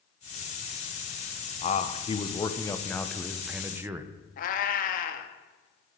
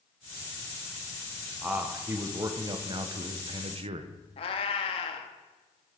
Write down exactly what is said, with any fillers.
Ah, he was working up now to his panegyric.